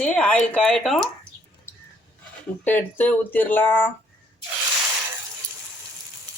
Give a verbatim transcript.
Oil காயட்டும். முட்டை எடுத்து ஊற்றிடலாம்.